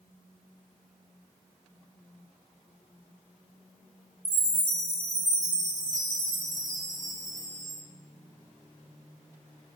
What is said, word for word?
(no speech)